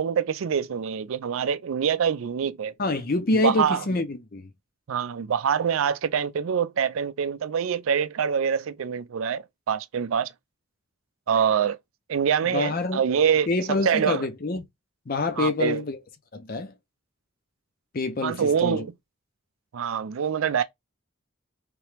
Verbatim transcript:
तो किसी देश में नहीं है, कि हमारे इंडिया का यूनिक है। हाँ यूपीआई तो बाहर किसी में भी नहीं है। हाँ बाहर में आज के टाइम पे भी वो टैप एंड पे, मतलब वही क्रेडिट कार्ड वगैरह से पेमेंट हो रहा है फास्ट एंड फास्ट, और इंडिया में है बाहर और ये पेपल सबसे से कर एडवांस। देते हैं, बाहर हाँ पे पेपल वगैरह से करता है, पेपल हाँ तो वो सिस्टम जो। हाँ वो मतलब